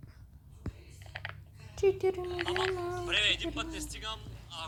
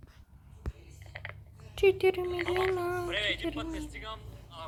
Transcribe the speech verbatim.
четыре миллиона.